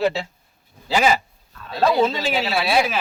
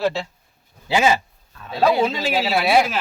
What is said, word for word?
ஏங்க அதெல்லாம் ஒண்ணு இல்லைங்க.